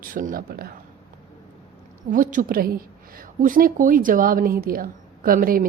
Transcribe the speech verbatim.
सुनना पड़ा। वो चुप रही, उसने कोई जवाब नहीं दिया। कमरे में